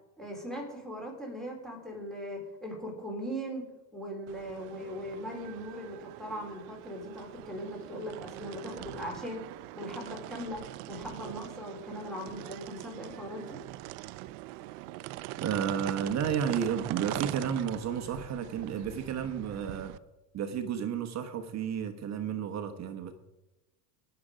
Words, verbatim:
سمعت حوارات اللي هي بتاعت الكركمين ومريم نور اللي كانت طالعه من فتره دي تقعد تكلمنا تقول لك اصل لما تاخد الاعشاب والحبه الكامله والحبه الناقصه والكلام العبيط ده، انت مصدق الحوارات دي؟ آه لا يعني بيبقى في كلام معظمه صح، لكن بيبقى في كلام آه، بيبقى في جزء منه صح وفي كلام منه غلط يعني.